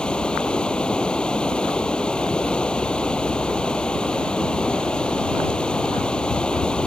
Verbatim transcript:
(no speech)